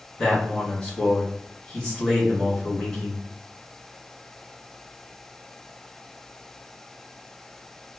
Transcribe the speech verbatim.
That monarch swore he'd slay them all for winking.